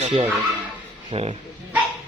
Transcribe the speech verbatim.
হ্যাঁ